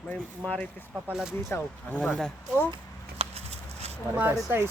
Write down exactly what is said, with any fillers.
May marites pa pala dito. Ang ganda. Oh, marites